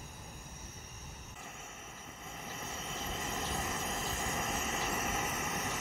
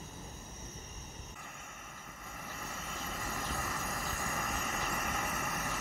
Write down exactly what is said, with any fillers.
(no speech)